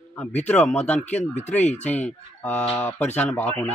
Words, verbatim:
भित्र मतदान केन्द्र भित्रै चाहिँ परिचालन भएको हुना